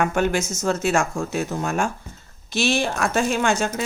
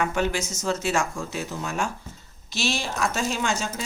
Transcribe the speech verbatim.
sample बेसिसवरती दाखवते तुम्हाला की आता हे माझ्याकडे